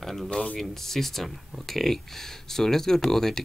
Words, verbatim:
and login system. Okay, so let's go to authentic